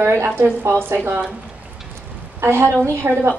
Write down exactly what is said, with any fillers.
after the fall of Saigon. I had only heard about